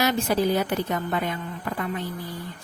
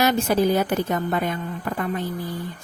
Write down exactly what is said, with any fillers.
Bisa dilihat dari gambar yang pertama ini.